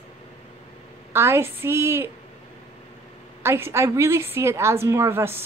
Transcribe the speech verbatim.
I see, I, I really see it as more of a